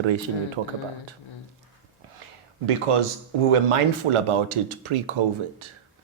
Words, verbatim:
generation mm, you talk mm, about. Mm. Because we were mindful about it pre-COVID.